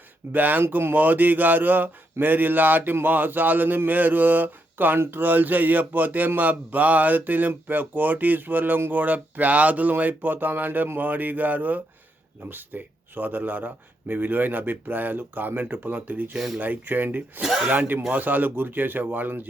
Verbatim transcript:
Bank Modi గారు మీరు ఇలాంటి మోసాలను మీరు కంట్రోల్ చేయకపోతే మా భారతీయులు కోటీశ్వరులం కూడా పేదలం అయిపోతామండి మోడీ గారు. నమస్తే సోదరులారా, మీ విలువైన అభిప్రాయాలు కామెంట్ రూపంలో తెలియచేయండి, లైక్ చేయండి. ఇలాంటి మోసాలు గురి చేసే వాళ్ళని